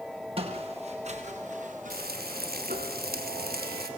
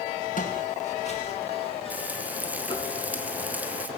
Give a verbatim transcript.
(no speech)